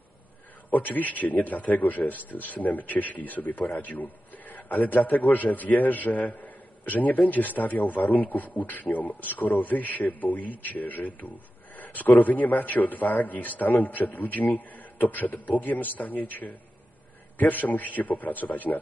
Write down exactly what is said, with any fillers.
Oczywiście nie dlatego, że z synem cieśli sobie poradził, ale dlatego, że wie, że, że nie będzie stawiał warunków uczniom, skoro wy się boicie Żydów, skoro wy nie macie odwagi stanąć przed ludźmi, to przed Bogiem staniecie. Pierwsze musicie popracować nad